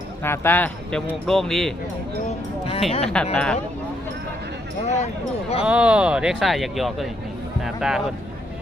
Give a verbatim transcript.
หน้าตาจมูกโด่งดีหน้าตาโอ้เด็กชายอยากหยอกเลยหน้าตาคน